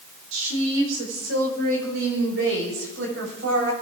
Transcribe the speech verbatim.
Sheaves of silvery gleaming rays flicker far up